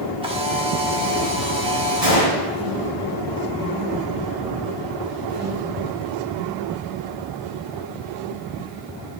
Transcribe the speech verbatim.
(no speech)